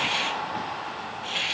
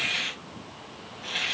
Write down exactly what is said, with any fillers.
(no speech)